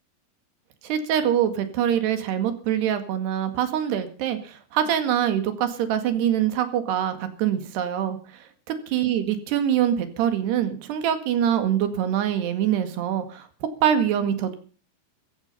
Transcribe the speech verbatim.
실제로 배터리를 잘못 분리하거나 파손될 때 화재나 유독가스가 생기는 사고가 가끔 있어요. 특히 리튬이온 배터리는 충격이나 온도 변화에 예민해서 폭발 위험이 더